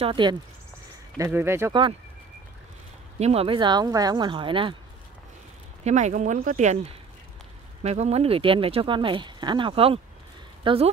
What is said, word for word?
cho tiền để gửi về cho con. Nhưng mà bây giờ ông về ông còn hỏi nè, thế mày có muốn có tiền, mày có muốn gửi tiền về cho con mày ăn học không? Tao giúp.